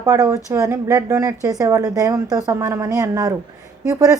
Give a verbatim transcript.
కాపాడవచ్చు అని blood donate చేసేవాళ్ళు దైవంతో సమానమని అన్నారు. ఈ పురస్కారం